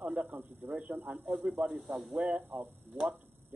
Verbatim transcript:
under consideration, and everybody is aware of what